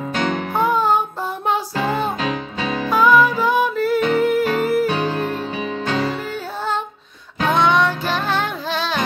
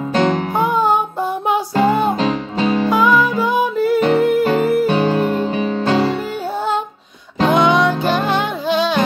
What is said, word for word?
all by myself. I don't need any help. I can't help.